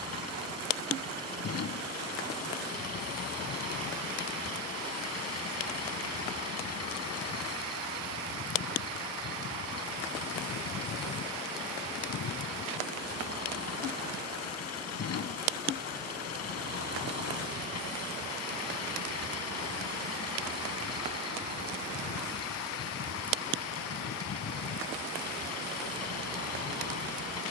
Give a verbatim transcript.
(no speech)